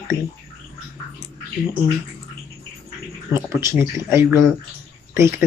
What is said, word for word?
Mm-mm. An opportunity. I will take the